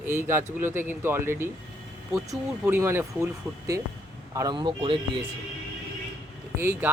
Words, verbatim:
এই গাছগুলোতে কিন্তু অলরেডি প্রচুর পরিমাণে ফুল ফুটতে আরম্ভ করে দিয়েছে। এই গাছ